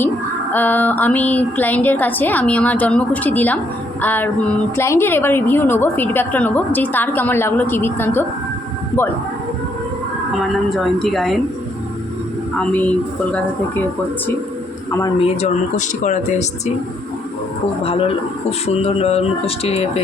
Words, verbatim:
আমি ক্লায়েন্টের কাছে আমি আমার জন্মকুষ্টি দিলাম আর ক্লায়েন্টের এবার রিভিউ নেবো, ফিডব্যাকটা নেবো যে তার কেমন লাগলো কী বৃত্তান্ত। বল। আমার নাম জয়ন্তী গায়েন, আমি কলকাতা থেকে করছি। আমার মেয়ের জন্মকুষ্টি করাতে এসেছি। খুব ভালো, খুব সুন্দর জন্মকুষ্টি